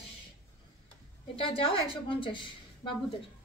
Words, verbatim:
এটা যাও একশো পঞ্চাশ বাবুদের।